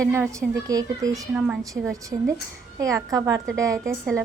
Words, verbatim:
వచ్చింది, కేక్ తీసిన మంచిగా వచ్చింది. ఇక అక్క బర్త్డే అయితే సెలబ్రేట్